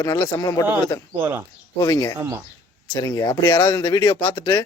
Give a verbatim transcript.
நல்ல சம்பளம் போட்டு கொடுத்தேன் போகலாம் போவீங்க. ஆமாம் சரிங்க. அப்படி யாராவது இந்த வீடியோ பார்த்துட்டு